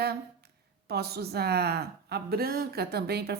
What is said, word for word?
Posso usar a branca também para